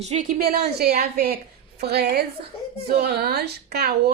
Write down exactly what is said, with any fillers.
Jus qui mélangé avec fraises, oranges, carottes.